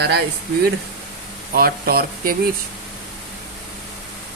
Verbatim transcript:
Speed और torque के बीच।